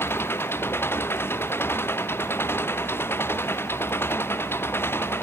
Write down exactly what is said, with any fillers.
(no speech)